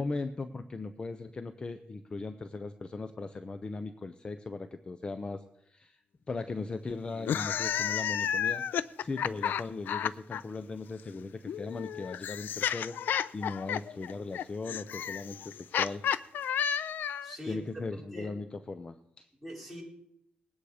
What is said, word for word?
momento, porque no puede ser que no que incluyan terceras personas para hacer más dinámico el sexo, para que todo sea más, para que no se pierda y no se como la monotonía. Sí, pero ya cuando ellos están completamente seguros de que se aman y que va a llegar un tercero y no va a destruir la relación o que solamente sexual, sí, tiene que ser de la única forma. De, sí,